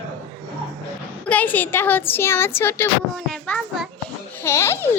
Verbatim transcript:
Guys এটা হচ্ছে আমার ছোট বোন আর বাবা। হ্যাঁ